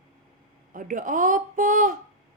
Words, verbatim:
Ada apa?